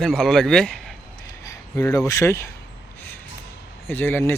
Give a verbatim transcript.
ভালো লাগবে ভিডিওটা অবশ্যই। এই যেগুলো